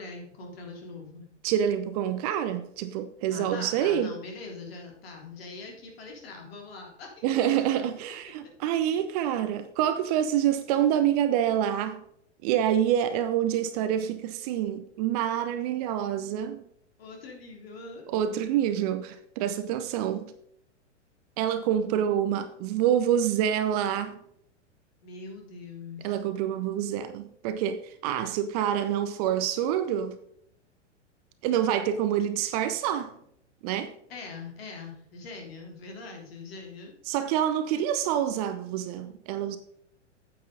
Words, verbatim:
É, encontra ela de novo, né? Tira limpo com o cara? Tipo, Ah, resolve isso tá, tá, não, aí? beleza, já tá. Já ia aqui palestrar, vamos lá. Aí, cara, qual que foi a sugestão da amiga dela? E aí é é onde a história fica assim, maravilhosa, Outro nível. Ah. outro nível. Presta atenção. Ela comprou uma vuvuzela. Meu Ela Deus. comprou uma vuvuzela. Porque, ah, se o cara não for surdo, não vai ter como ele disfarçar, né? É, é, gênia, verdade, gênia. Só que ela não queria só usar a vuvuzela. Ela